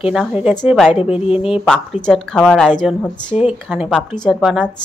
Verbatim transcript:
কেনা হয়ে গেছে, বাইরে বেরিয়ে নিয়ে পাপড়ি চাট খাওয়ার আয়োজন হচ্ছে। এখানে পাপড়ি চাট বানাচ্ছে।